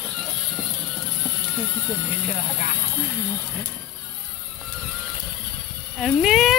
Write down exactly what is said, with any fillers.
Amin.